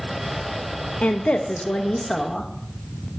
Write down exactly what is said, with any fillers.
And this is what he saw.